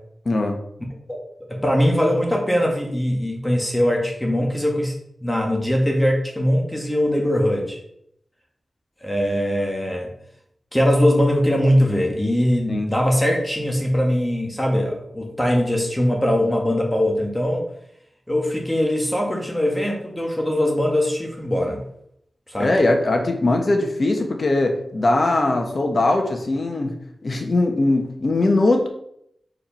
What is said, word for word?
Ah, Para mim valeu muito a pena vi- e, e conhecer o Arctic Monkeys. Eu conheci, na, no dia teve Arctic Monkeys e o Neighborhood, é, que eram as duas bandas que eu queria muito ver. E sim. dava certinho assim para mim, sabe? O time de assistir uma para uma banda para outra. Então eu fiquei ali só curtindo o evento, deu o show das duas bandas, eu assisti e fui embora, É, e sabe? Ar- Arctic Monkeys é difícil porque dá sold out assim em, em, em minuto.